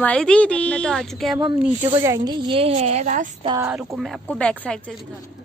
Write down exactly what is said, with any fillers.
हमारी दीदी मैं तो आ चुके हैं। अब हम नीचे को जाएंगे। ये है रास्ता, रुको मैं आपको बैक साइड से दिखाती हूँ।